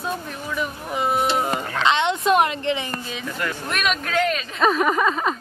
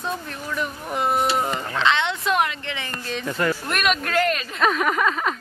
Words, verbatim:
So beautiful. I also want to get engaged. We look great.